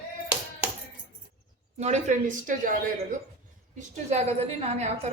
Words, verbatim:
ನೋಡಿ ಫ್ರೆಂಡ್, ಇಷ್ಟೇ ಜಾಗ ಇರೋದು. ಇಷ್ಟು ಜಾಗದಲ್ಲಿ ನಾನು ಯಾವ ಥರ